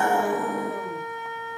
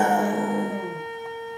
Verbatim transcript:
(no speech)